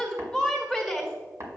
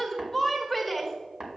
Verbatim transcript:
I was born for this.